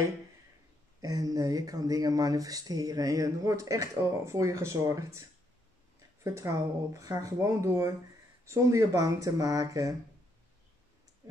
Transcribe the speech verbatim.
En uh, je kan dingen manifesteren. En er wordt echt voor je gezorgd. Vertrouw op. Ga gewoon door. Zonder je bang te maken.